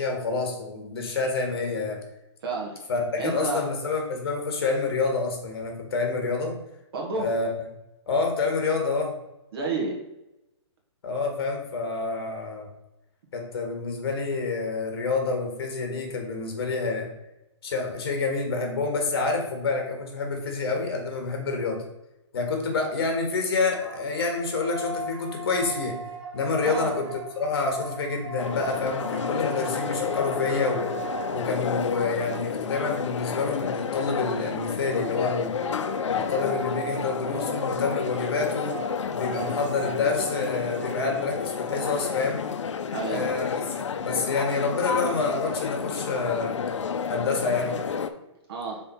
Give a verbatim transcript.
هي خلاص دشها زي ما هي يعني. فعلا. فده كان انت اصلا من السبب من اسباب اخش علم رياضه اصلا، يعني انا كنت علم رياضه. برضه اه. آه، كنت علم رياضه اه. زي اه فاهم. ف كانت بالنسبه لي الرياضه والفيزياء دي كانت بالنسبه لي شيء شيء جميل بحبهم. بس عارف خد بالك انا ما كنتش بحب الفيزياء قوي قد ما بحب الرياضه. يعني كنت بقى يعني الفيزياء يعني مش هقول لك شاطر فيه، كنت كويس فيه. انما الرياضه انا اه. كنت بصراحه شاطر فيها جدا بقى فاهم. كان كل المدرسين بيشكروا فيا و... وكانوا يعني كنت دايما بالنسبه لهم الطالب المثالي اللي هو الطالب اللي بيجي يحضر دروسه مهتم بواجباته، بيبقى محضر الدرس، آه، بيبقى قاعد مركز في الحصص فاهم. ايوه. آه، بس بس يعني ربنا بقى ما أردش إني أخش آه، هندسة يعني. اه.